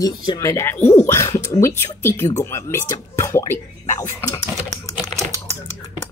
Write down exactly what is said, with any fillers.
Get some of that. Ooh, what you think you going, Mister Party Mouth?